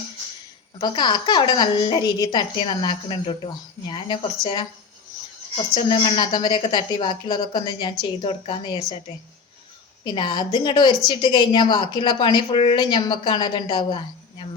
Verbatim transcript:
അപ്പോൾ കാക്ക അവിടെ നല്ല രീതിയിൽ തട്ടി നന്നാക്കുന്നുണ്ട് കേട്ടോ. ഞാൻ കുറച്ച് നേരം കുറച്ചൊന്ന് മണ്ണാത്തം വരെയൊക്കെ തട്ടി ബാക്കിയുള്ളതൊക്കെ ഒന്ന് ഞാൻ ചെയ്ത് കൊടുക്കാമെന്ന് വിചാരിച്ചാട്ടെ. പിന്നെ അതിങ്ങോട്ട് ഒരിച്ചിട്ട് കഴിഞ്ഞാൽ ബാക്കിയുള്ള പണി ഫുള്ള് ഞമ്മക്കാണല്ലോ ഉണ്ടാവുക.